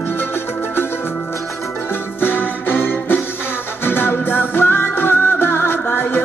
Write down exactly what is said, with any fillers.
(no speech)